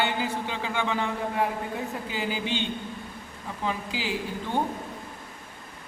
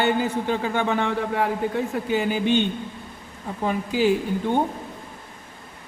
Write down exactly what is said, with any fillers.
ને સૂત્ર કરતા બનાવે તો આપણે આ રીતે કહી શકીએ એને બી અપોન કે ઇન્ટુ